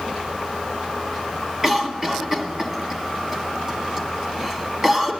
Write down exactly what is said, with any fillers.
(no speech)